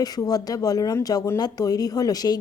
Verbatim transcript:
সুভদ্রা বলরাম জগন্নাথ তৈরি হলো সেই